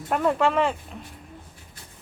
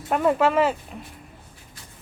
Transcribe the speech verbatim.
ปลาหมึกปลาหมึก